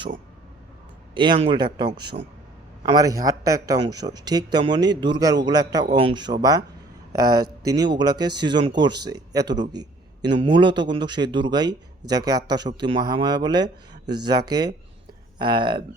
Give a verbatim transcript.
এই আঙ্গুলটা একটা অংশ, আমার এই হাতটা একটা অংশ, ঠিক তেমনই দুর্গার ওগুলো একটা অংশ বা তিনি ওগুলাকে সৃজন করছে এতটুকুই। কিন্তু মূলত কিন্তু সেই দুর্গাই, যাকে আত্মাশক্তি মহামায়া বলে, যাকে